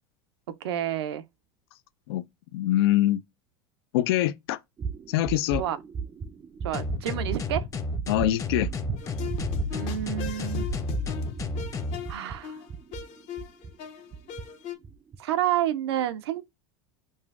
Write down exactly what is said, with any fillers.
오케이. 어, 음, 오케이. 생각했어. 좋아. 좋아. 질문 스무 개? 아, 스무 개. 음, 하, 살아있는 생,